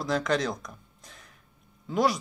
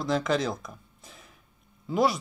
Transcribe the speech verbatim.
Карелка. Нож